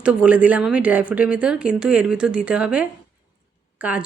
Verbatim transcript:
তো বলে দিলাম আমি ড্রাই ফ্রুটের ভিতর, কিন্তু এর ভিতর দিতে হবে কাজু।